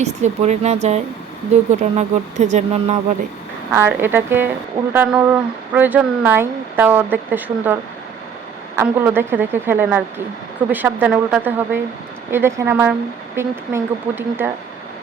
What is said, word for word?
পিছলে পড়ে না যায়, দুর্ঘটনা ঘটতে যেন না পারে। আর এটাকে উল্টানোর প্রয়োজন নাই, তাও দেখতে সুন্দর। আমগুলো দেখে দেখে খেলেন আর কি, খুবই সাবধানে উল্টাতে হবে। এই দেখেন আমার পিঙ্ক ম্যাঙ্গো পুডিংটা